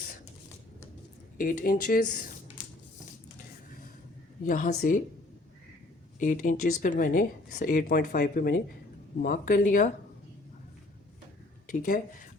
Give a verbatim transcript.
Eight inches, यहाँ से eight inches पर मैंने एट पॉइंट फाइव पे मैंने मार्क कर लिया, ठीक है।